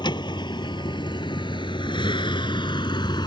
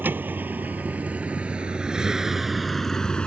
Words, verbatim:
(no speech)